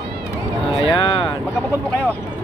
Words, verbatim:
Ayan. Magkabukod po kayo.